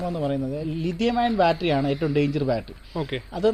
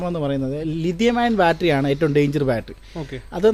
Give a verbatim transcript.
എന്ന് പറയുന്നത് lithium ion ബാറ്ററിയാണ് ഏറ്റവും ഡേഞ്ചർ ബാറ്ററി. ഓക്കെ, അത്